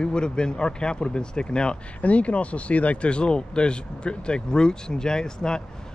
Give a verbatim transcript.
We would have been, our cap would have been sticking out. And then you can also see like there's little, there's like roots and jag. It's not,